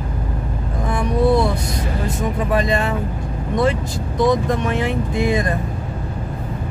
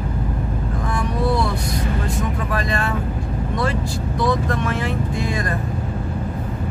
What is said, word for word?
Ah, moço, eles vão trabalhar noite toda, manhã inteira.